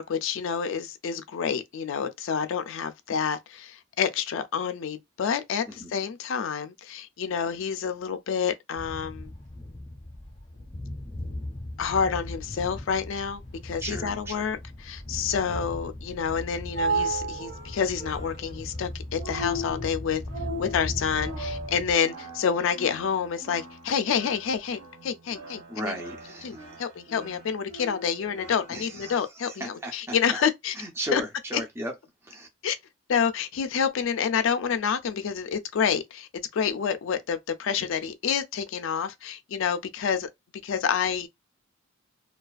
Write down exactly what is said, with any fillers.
which, you know, is is great, you know, so I don't have that extra on me. But at the Mhm. same time, you know, he's a little bit um hard on himself right now because he's out Sure, of sure. work. So, you know, and then, you know, he's he's because he's not working, he's stuck at the house all day with with our son. And then so when I get home, it's like, "Hey, hey, hey, hey, hey, hey, hey, hey, I need Right. attention too. Help me, help me. I've been with a kid all day. You're an adult. I need an adult. Help me, help me." You know? Sure, sure, yep. So he's helping, and, and I don't want to knock him because it, it's great. It's great what what the the pressure that he is taking off, you know, because because I